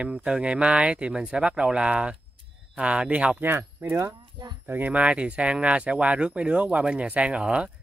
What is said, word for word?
Từ ngày mai thì mình sẽ bắt đầu là à, đi học nha mấy đứa. Từ ngày mai thì Sang sẽ qua rước mấy đứa qua bên nhà Sang ở.